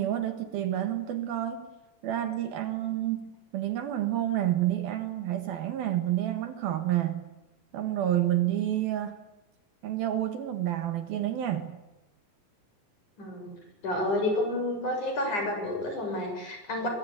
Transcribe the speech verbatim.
nhiều để chị tìm lại thông tin coi. Ra anh đi ăn, mình đi ngắm hoàng hôn nè, mình đi ăn hải sản nè, mình đi ăn bánh khọt nè, xong rồi mình đi ăn da ua trứng lòng đào này kia nữa nha. Ừ. Trời ơi, đi cũng có thấy có hai ba bữa thôi mà ăn bánh